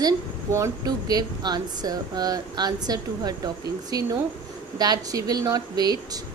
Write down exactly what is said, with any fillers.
doesn't want to give answer uh, answer to her talking. She know that she will not wait